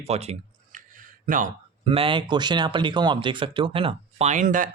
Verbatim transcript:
Watching. Now मैं question यहाँ पर लिखा हूँ, आप देख सकते हो, है ना। Find the